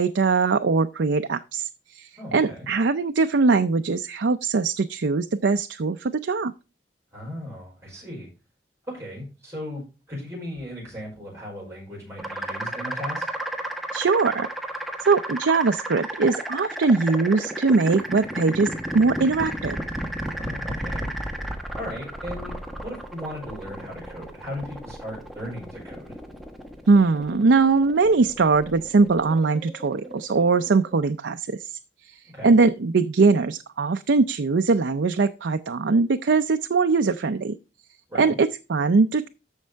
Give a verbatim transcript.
data or create apps. Oh, And okay. having different languages helps us to choose the best tool for the job. Oh, I see. Okay, so could you give me an example of how a language might be used in a task? Sure. So, JavaScript is often used to make web pages more interactive. Okay. All right. And what if we wanted to learn how to code? How do people start learning to code? Hmm. Now, many start with simple online tutorials or some coding classes. Okay. And then beginners often choose a language like Python because it's more user friendly and Right. it's fun to